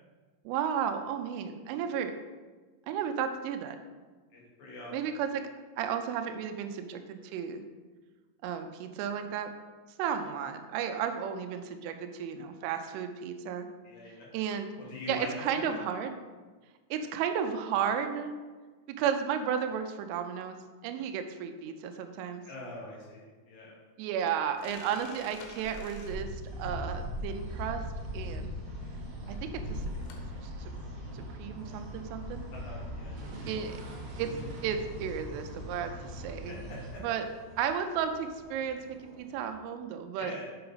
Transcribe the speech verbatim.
Wow, oh man, I never I never thought to do that. Maybe 'cause, like, I also haven't really been subjected to, um, pizza like that. Somewhat. I I've only been subjected to, you know, fast food pizza, and, yeah, it's kind of hard. It's kind of hard because my brother works for Domino's, and he gets free pizza sometimes. Yeah, and honestly, I can't resist a thin crust, and I think it's a Sup Sup Supreme something something. I it's it's irresistible, I have to say. But I would love to experience making pizza at home, though, but